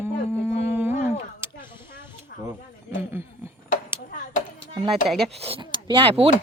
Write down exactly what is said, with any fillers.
อืมอืมน้ำลายแตกเด้อพี่ใหญ่พูน